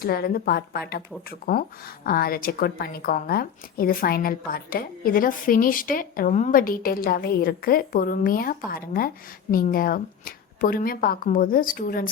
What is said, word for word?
இருந்து பார்ட் பார்ட்டாக போட்டிருக்கோம், அதை செக் அவுட் பண்ணிக்கோங்க. இது ஃபைனல் பார்ட்டு. இதில் ஃபினிஷ்டு ரொம்ப டீட்டெயில்டாகவே இருக்குது. பொறுமையாக பாருங்கள். நீங்கள் பொறுமையாக பார்க்கும்போது ஸ்டூடெண்ட்ஸ்